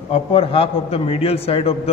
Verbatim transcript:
upper half of the medial side of the